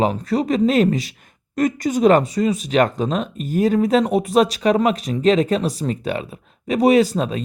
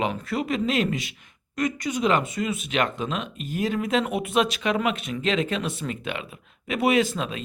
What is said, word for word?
olan Q bir neymiş? üç yüz gram suyun sıcaklığını yirmiden otuza çıkarmak için gereken ısı miktarıdır. Ve bu esnada